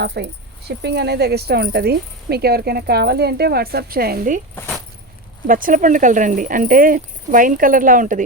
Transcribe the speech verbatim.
యాభై షిప్పింగ్ అనేది ఎక్స్ట్రా ఉంటుంది. మీకు ఎవరికైనా కావాలి అంటే వాట్సాప్ చేయండి. బచ్చల పండు కలర్ అండి, అంటే వైన్ కలర్లా ఉంటుంది.